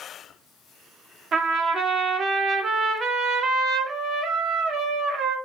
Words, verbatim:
(no speech)